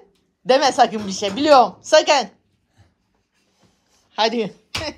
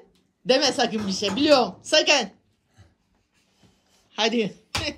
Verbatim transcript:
Deme sakın bir şey, biliyorum. Sakın. Hadi.